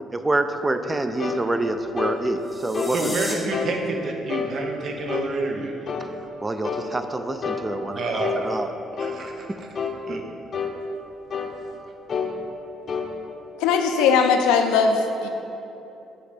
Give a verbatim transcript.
If we're at square ten, he's already at square eight. So, it wasn't. So where did you take it that you haven't taken other interviews? Well, you'll just have to listen to it when it comes out. Can I just say how much I love